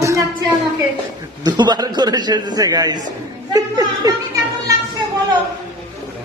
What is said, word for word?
লাগছে আমাকে দুবার করে সেজেছে গাইস। আমাকে কেমন লাগছে বলো?